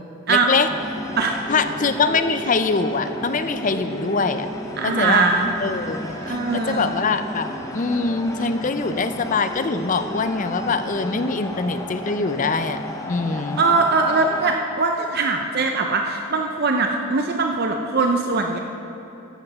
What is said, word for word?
เล็กๆถ้าคือต้องไม่มีใครอยู่อ่ะต้องไม่มีใครอยู่ด้วยอ่ะก็จะเออก็จะแบบว่าแบบอืมฉันก็อยู่ได้สบายก็ถึงบอกอ้วนไงว่าแบบเออไม่มีอินเทอร์เน็ตจิ๊กก็อยู่ได้อ่ะอืมเออเออแล้วแบบว่าจะถามเจ๊แบบว่าบางคนอ่ะไม่ใช่บางคนหรอกคนส่วนใหญ่